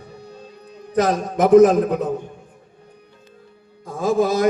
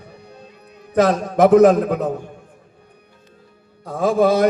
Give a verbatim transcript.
ચાલ બાબુલાલ ને બોલાવો. હા ભાઈ.